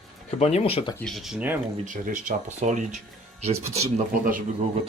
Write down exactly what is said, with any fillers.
Chyba nie muszę takich rzeczy, nie? Mówić, że ryż trzeba posolić, że jest potrzebna woda, żeby go ugotować.